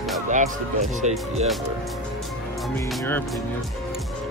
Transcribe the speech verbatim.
Now that's the best safety ever. I mean, your opinion.